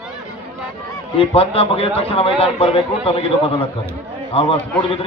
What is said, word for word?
ಈ ಪಂದ್ಯ ಮುಗಿದ ತಕ್ಷಣ ಮೈದಾನಕ್ಕೆ ಬರಬೇಕು, ತಮಗಿದು ಮೊದಲ ಕರೆ.